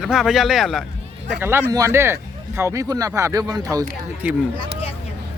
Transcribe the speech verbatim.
ภาพพญาแร่ล่ะแต่กระล่ำมวนเด้เถามีคุณภาพเดี๋ยวมันเถาทิม